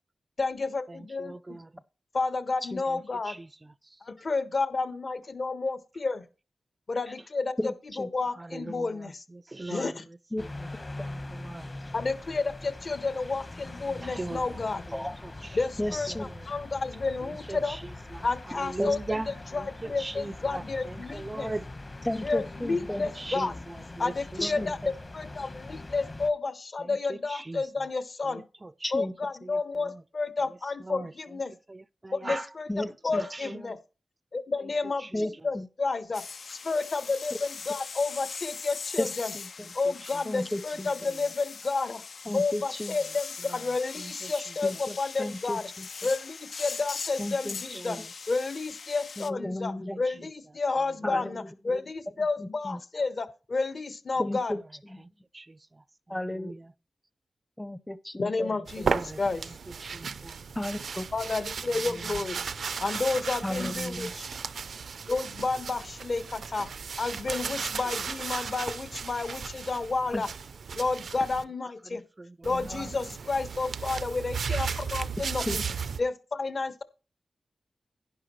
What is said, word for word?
Thank you for Thank you, God. Father God, no God. I pray, God Almighty, no more fear. But I declare that your people walk in boldness. I declare that your children walk in boldness now, God. The spirit of anger has been rooted up and cast out in the dry places. God, there's meekness. There's meekness, God. I declare that the spirit of meekness overshadow your daughters and your son. Oh God, no more spirit of unforgiveness, but the spirit of forgiveness. In the name of Jesus Christ, uh, Spirit of the living God, overtake your children. Oh God, the Spirit of the living God, overtake them, God. Release yourself upon them, God. Release your daughters, them, Jesus. Release their sons. uh, Release their husband. uh, Release those bosses. uh, Release now, God. Thank you, Jesus. Hallelujah. In the name of Jesus Christ. Father, I declare your glory. And those that have been bewitched, those born by Shlekata, has been witched by demon, by witch, by witches and warlock. Lord God Almighty, Lord Jesus Christ, oh Father, where they can't come up to nothing. Their finance